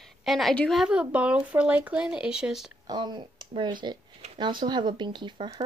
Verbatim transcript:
And I do have a bottle for Lakeland. It's just, um, where is it? And I also have a binky for her.